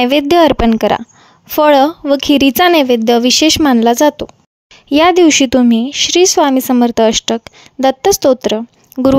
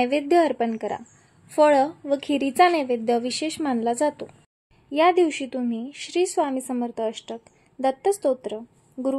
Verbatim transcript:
नैवेद्य अर्पण करा. फळं व खिरीचा नैवेद्य विशेष मानला जातो. या दिवशी तुम्ही श्री स्वामी समर्थ अष्टक, दत्तस्तोत्र, गुरु